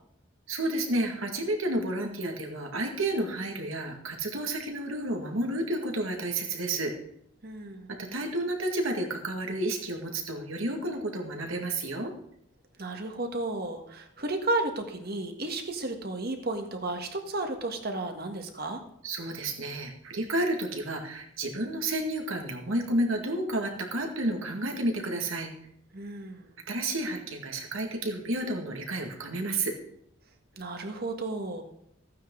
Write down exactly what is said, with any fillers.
そうですね。初めてのボランティアでは、相手への配慮や活動先のルールを守るということが大切です。うん。また、対等な立場で関わる意識を持つと、より多くのことを学べますよ。なるほど。振り返るときに意識するといいポイントが一つあるとしたら何ですか？そうですね。振り返るときは、自分の先入観や思い込みがどう変わったかというのを考えてみてください。うん。新しい発見が社会的不平等の理解を深めます。なるほど。